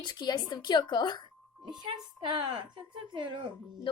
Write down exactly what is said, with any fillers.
Ja jestem Kyoko. Siasta, co, co ty robisz?